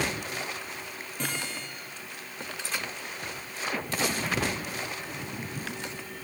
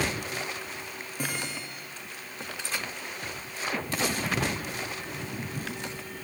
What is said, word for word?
(no speech)